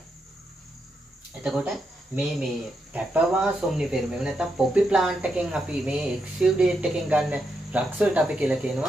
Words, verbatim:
එතකොට මේ මේ පැපවා සොම්නිෆෙරම් එහෙම නැත්නම් පොපි ප්ලාන්ට් එකෙන් අපි මේ එක්සියුඩේට් එකෙන් ගන්න ඩ්‍රග්ස් වලට අපි කියලා කියනවා